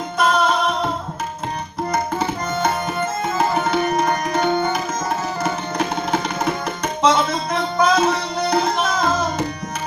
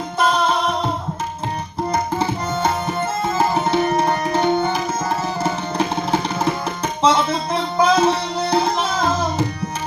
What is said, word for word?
Pag